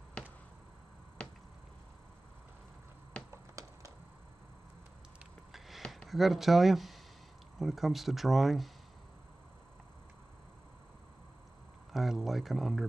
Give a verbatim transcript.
I gotta tell you, when it comes to drawing, I like an under